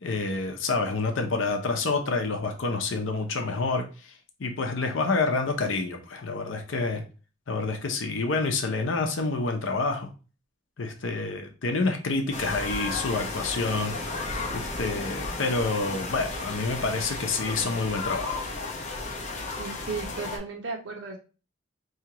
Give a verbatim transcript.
eh, sabes, una temporada tras otra y los vas conociendo mucho mejor y pues les vas agarrando cariño, pues la verdad es que, la verdad es que sí. Y bueno, y Selena hace muy buen trabajo. Este, tiene unas críticas ahí su actuación, este, pero bueno, a mí me parece que sí hizo muy buen trabajo. Sí, totalmente de acuerdo.